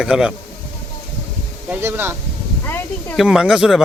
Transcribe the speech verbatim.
খারাপ কি ভাঙ্গাচুরা